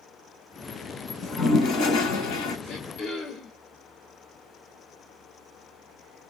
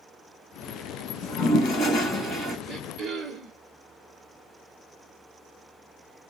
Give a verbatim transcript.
(no speech)